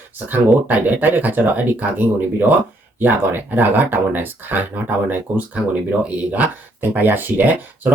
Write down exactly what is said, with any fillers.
စခန်းကိုတိုက်တယ်တိုက်တဲ့ခါကျတော့အဲ့ဒီကာကင်းကိုနေပြီးတော့ရသွားတယ်အဲ့ဒါကတာဝန်တိုင်းစခန်းเนาะတာဝန်တိုင်းကုန်းစခန်းကိုနေပြီးတော့ A A ကတင်ပိုင်ရရှိတယ်